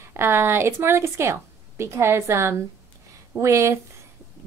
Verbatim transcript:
Uh, it's more like a scale, because um, with